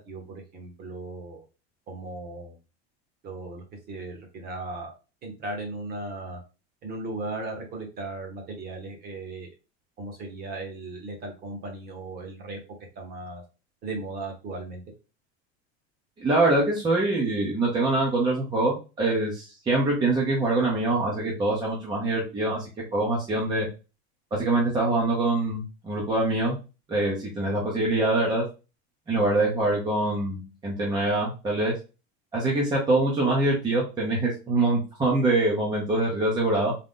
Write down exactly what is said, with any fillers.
Yo, por ejemplo, como lo lo que se refiere a entrar en una en un lugar a recolectar materiales, eh, como sería el Lethal Company o el repo que está más de moda actualmente. La verdad que soy, no tengo nada en contra de esos juegos. Eh, siempre pienso que jugar con amigos hace que todo sea mucho más divertido, así que juegos así donde básicamente estás jugando con un grupo de amigos, eh, si tenés la posibilidad, de verdad, en lugar de jugar con gente nueva, tal vez, hace que sea todo mucho más divertido, tenés un montón de momentos de risa asegurados.